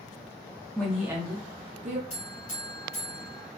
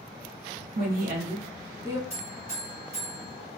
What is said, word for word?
When he ended, the